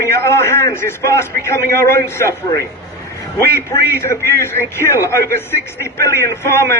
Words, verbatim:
At our hands is fast becoming our own suffering. We breed, abuse and kill over sixty billion farm